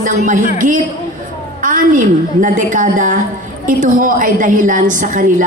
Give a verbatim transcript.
ng mahigit anim na dekada, ito ho ay dahilan sa kanila